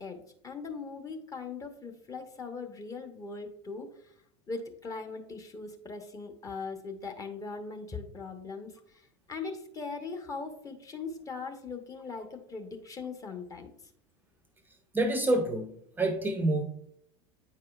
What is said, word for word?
edge. And the movie kind of reflects our real world too, with climate issues pressing us, with the environmental problems. And it's scary how fiction starts looking like a prediction sometimes. That is so true. I think mo-